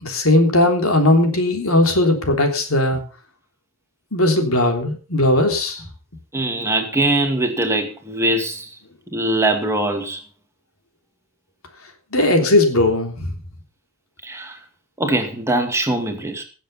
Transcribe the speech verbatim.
At the same time, the anonymity also the protects the whistleblower blowers. Mm, again with the like with labrals. They exist, bro. Okay, then show me please.